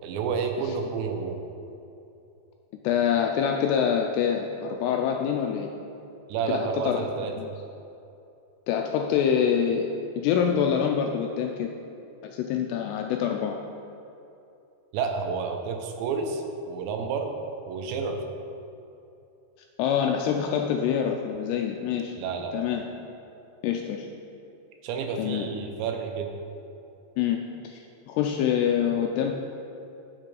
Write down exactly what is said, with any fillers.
اللي هو ايه كله كونغ فو. انت هتلعب كده كام؟ أربعة أربعة اتنين ولا ايه؟ لا لا، أربعة هتقطع. تلاتة تلاتة. انت هتحط جيرارد ولا لامبرد قدام كده؟ حسيت انت عديت أربعة. لا، هو قلت لك سكولز ولامبرد وجيرارد. اه انا بحسبك اخترت فييرا زيي. ماشي لا لا، تمام. قشطة قشطة. عشان يبقى تمام. في فرق كده. امم. نخش آه، قدام.